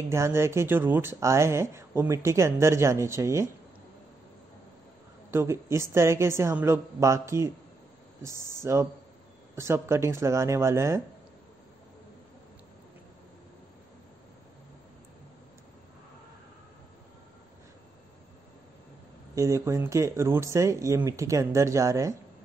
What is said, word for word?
ध्यान रखें जो रूट्स आए हैं वो मिट्टी के अंदर जाने चाहिए। तो इस तरीके से हम लोग बाकी सब सब कटिंग्स लगाने वाले हैं। ये देखो इनके रूट्स है ये मिट्टी के अंदर जा रहे हैं।